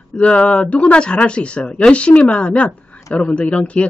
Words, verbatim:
어, 누구나 잘할 수 있어요. 열심히만 하면 여러분들 이런 기회가